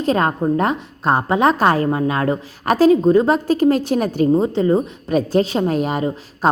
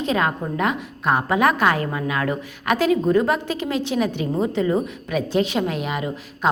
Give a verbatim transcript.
రాకుండా కాపలా కాయమన్నాడు. అతని గురుభక్తికి మెచ్చిన త్రిమూర్తులు ప్రత్యక్షమయ్యారు.